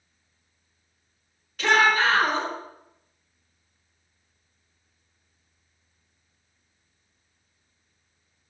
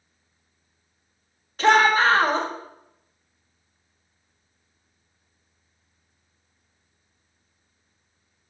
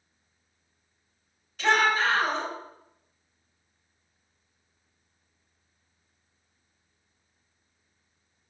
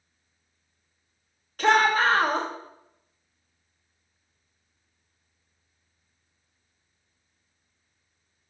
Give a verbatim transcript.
Come on!